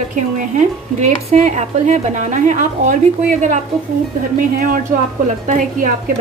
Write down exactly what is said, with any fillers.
रखे हुए हैं, ग्रेप्स हैं, एप्पल है, बनाना है। आप और भी कोई अगर आपको फ्रूट घर में है और जो आपको लगता है कि आपके